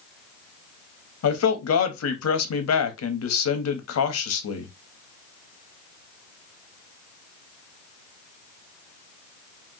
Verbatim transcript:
I felt Godfrey press me back and descended cautiously.